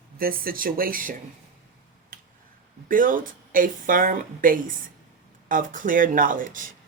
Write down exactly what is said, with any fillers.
the situation. Build a firm base of clear knowledge